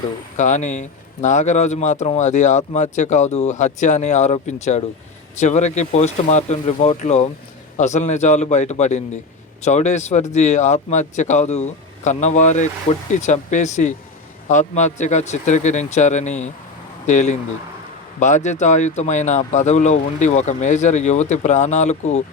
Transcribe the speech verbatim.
కానీ నాగరాజు మాత్రం అది ఆత్మహత్య కాదు, హత్య అని ఆరోపించాడు. చివరికి పోస్ట్ మార్టం రిపోర్ట్లో అసలు నిజాలు బయటపడింది. చౌడేశ్వరిది ఆత్మహత్య కాదు, కన్నవారే కొట్టి చంపేసి ఆత్మహత్యగా చిత్రీకరించారని తేలింది. బాధ్యతాయుతమైన పదవిలో ఉండి ఒక మేజర్ యువతి ప్రాణాలకు